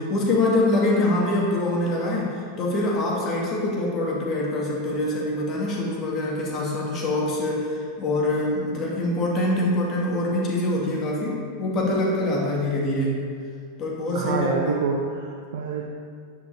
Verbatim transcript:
उसके बाद जब लगे कि हाँ भाई अब ग्रो होने लगा है, तो फिर आप साइड से कुछ और प्रोडक्ट भी ऐड कर सकते हो, जैसे अभी बताया ना शूज़ वगैरह के साथ साथ शॉक्स और मतलब इम्पोर्टेंट इम्पोर्टेंट और भी चीज़ें होती हैं काफ़ी, वो पता लगता जाता है धीरे धीरे, तो बहुत हाँ सही यार है। देखो